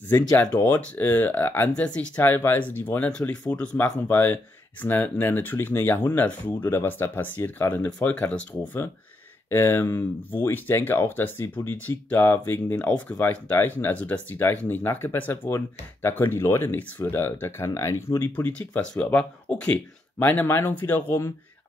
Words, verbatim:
sind ja dort äh, ansässig teilweise. Die wollen natürlich Fotos machen, weil es na, na, natürlich eine Jahrhundertflut oder was da passiert, gerade eine Vollkatastrophe. Ähm, wo ich denke auch, dass die Politik da wegen den aufgeweichten Deichen, also dass die Deichen nicht nachgebessert wurden, da können die Leute nichts für, da, da kann eigentlich nur die Politik was für. Aber okay, meine Meinung wiederum,